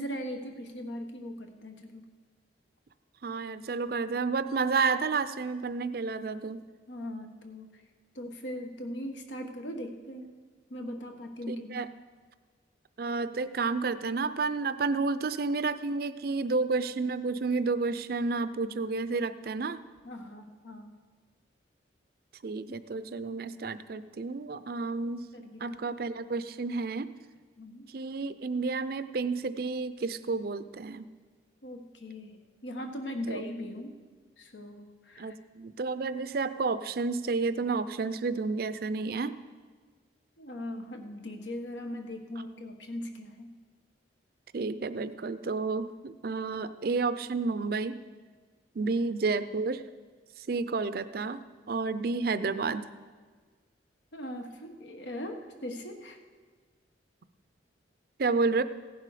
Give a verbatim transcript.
रह रही थी पिछली बार की, वो करते हैं चलो। हाँ यार चलो करते हैं, बहुत मजा आया था लास्ट टाइम अपन ने खेला था तो। हाँ तो तो फिर तुम ही स्टार्ट करो, देखते हैं मैं बता पाती हूँ कि ठीक है। अ, तो एक काम करते हैं ना, अपन अपन रूल तो सेम ही रखेंगे कि दो क्वेश्चन मैं पूछूंगी, दो क्वेश्चन आप पूछोगे, ऐसे ही रखते हैं ना। हाँ हाँ हाँ ठीक है तो चलो मैं स्टार्ट करती हूँ। अम, करिए। आपका पहला क्वेश्चन है हम्म, कि इंडिया में पिंक सिटी किसको बोलते हैं? ओके, यहाँ तो मैं तो गई भी हूँ, सो अच्छा, तो अगर जैसे आपको ऑप्शंस चाहिए तो मैं ऑप्शंस भी दूंगी, ऐसा नहीं है। दीजिए ज़रा, मैं देखूँ आपके ऑप्शंस क्या हैं। ठीक है बिल्कुल, तो A option Mumbai, B Jaipur, सी कोलकाता और डी हैदराबाद। अ, फिर से क्या बोल रहे हो?